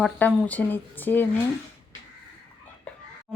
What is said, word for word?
ঘরটা মুছে নিচ্ছি আমি।